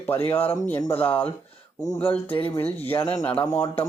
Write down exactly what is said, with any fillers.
பரிகாரம் என்பதால் உங்கள் தெருவில் ஜன நடமாட்டம்